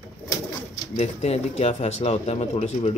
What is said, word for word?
देखते हैं जी क्या फ़ैसला होता है। मैं थोड़ी सी वीडियो